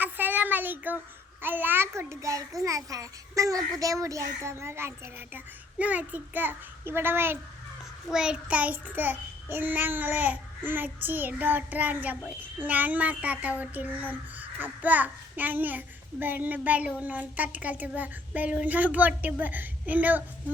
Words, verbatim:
അസ്സലാമലൈക്കും എല്ലാ കൂട്ടുകാർക്കും നമസ്കാരം. ഞങ്ങൾ പുതിയ വീഡിയോയിട്ട് നമ്മൾ കാണിച്ചു തരാം കേട്ടോ. ഇന്ന് മച്ചിക്ക് ഇവിടെ വെട്ടാഴ്ച ഇന്ന് ഞങ്ങൾ മച്ചി ഡോക്ടർ കാണിച്ചാൽ പോയി. ഞാൻ മാത്താത്ത വീട്ടിൽ നിന്നും അപ്പോൾ ഞാൻ ബലൂൺ തട്ടിക്കളിച്ചപ്പോൾ ബലൂൺ പൊട്ടിപ്പോൾ